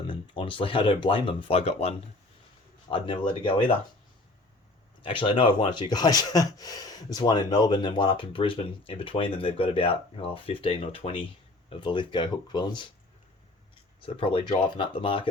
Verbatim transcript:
And honestly, I don't blame them. If I got one, I'd never let it go either. Actually, I know I've one or two guys. There's one in Melbourne and one up in Brisbane. In between them, they've got about oh, fifteen or twenty of the Lithgow hook quillins. So they're probably driving up the market